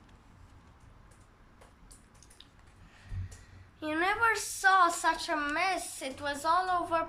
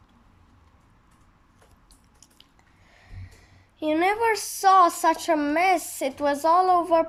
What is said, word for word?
You never saw such a mess. It was all over